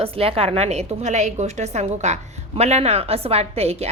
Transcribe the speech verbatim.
असल्या कारणाने तुम्हाला एक गोष्ट सांगू का, मला ना असं वाटतंय की